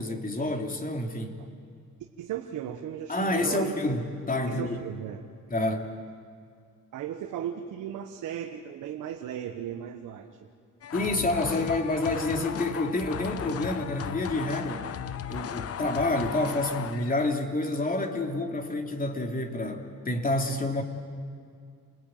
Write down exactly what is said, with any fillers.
episódios são, enfim? Isso é um filme, é um filme de Ah, esse é o filme. Tá, esse entendi. É um filme, né? Ah. Aí você falou que queria uma série também mais leve, né? Mais light. Isso, é uma série mais, mais lightzinha assim, porque eu tenho, eu tenho um problema, cara, que via de regra, eu, eu trabalho e tal, faço milhares de coisas, a hora que eu vou pra frente da T V pra tentar assistir alguma